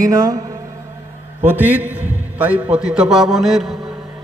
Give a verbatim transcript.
পতিত তাই পতিত পাবনের